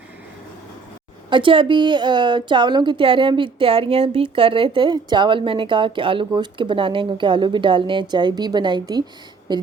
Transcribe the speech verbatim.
अच्छा, अभी चावलों की तैयारियां भी तैयारियां भी कर रहे थे। चावल मैंने कहा कि आलू गोश्त के बनाने हैं, क्योंकि आलू भी डालने हैं। चाय भी बनाई थी, मेरी